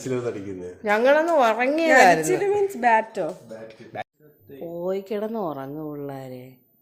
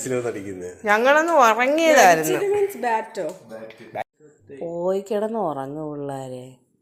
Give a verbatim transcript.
ഞങ്ങളൊന്ന് ഉറങ്ങിയതായിരുന്നു. പോയി കിടന്ന് ഉറങ്ങു പിള്ളേരെ.